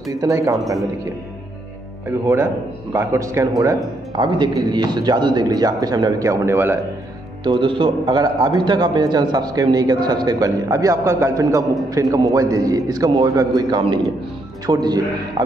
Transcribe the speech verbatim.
तो इतना ही काम करना। देखिए अभी हो रहा है, बारकोड स्कैन हो रहा है। अभी देख लीजिए, जादू देख लीजिए आपके सामने अभी क्या होने वाला है। तो दोस्तों अगर अभी तक आप मेरा चैनल सब्सक्राइब नहीं किया तो सब्सक्राइब कर लीजिए। अभी आपका गर्लफ्रेंड का फ्रेंड का मोबाइल दे दीजिए, इसका मोबाइल पर अभी कोई काम नहीं है, छोड़ दीजिए।